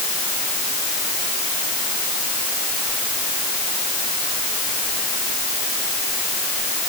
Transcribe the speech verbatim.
(no speech)